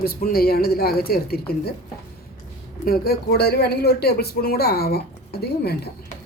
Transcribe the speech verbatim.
ഒരു സ്പൂൺ നെയ്യാണ് ഇതിലാകെ ചേർത്തിരിക്കുന്നത്. നിങ്ങൾക്ക് കൂടുതൽ വേണമെങ്കിൽ ഒരു ടേബിൾ സ്പൂണും കൂടെ ആവാം, അധികം വേണ്ട.